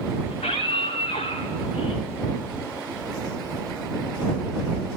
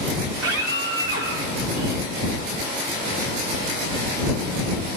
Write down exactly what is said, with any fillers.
(no speech)